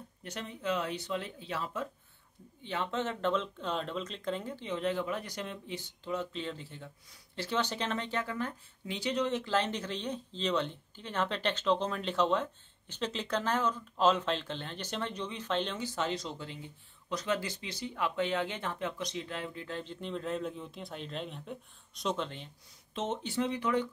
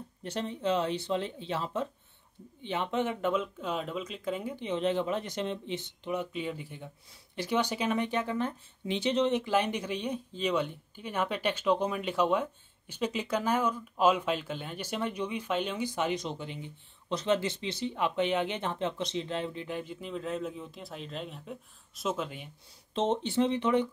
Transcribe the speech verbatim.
जैसे हम इस वाले यहाँ पर यहाँ पर अगर डबल डबल क्लिक करेंगे तो ये हो जाएगा बड़ा, जिससे हमें इस थोड़ा क्लियर दिखेगा। इसके बाद सेकंड हमें क्या करना है, नीचे जो एक लाइन दिख रही है ये वाली, ठीक है, जहाँ पे टेक्स्ट डॉक्यूमेंट लिखा हुआ है, इस पर क्लिक करना है और ऑल फाइल कर लेना है, जिससे हमें जो भी फाइलें होंगी सारी शो करेंगी। उसके बाद दिस पीसी आपका ये आ गया, जहाँ पे आपका सी ड्राइव डी ड्राइव जितनी भी ड्राइव लगी होती हैं सारी ड्राइव यहाँ पे शो कर रही हैं। तो इसमें भी थोड़े